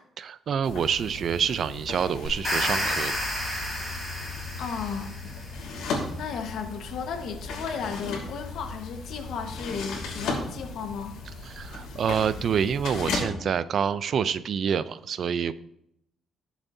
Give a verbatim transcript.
呃，我是学市场营销的，我是学商科的。哦，那也还不错。那你这未来的规划还是计划是有什么样的计划吗？呃，对，因为我现在刚硕士毕业嘛，所以